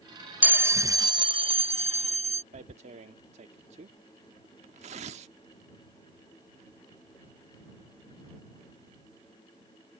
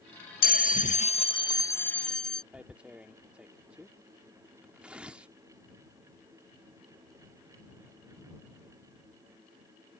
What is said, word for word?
Paper tearing, take two.